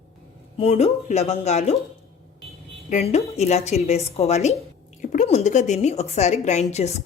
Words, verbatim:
మూడు లవంగాలు, రెండు ఇలాచీలు వేసుకోవాలి. ఇప్పుడు ముందుగా దీన్ని ఒకసారి గ్రైండ్ చేసుకో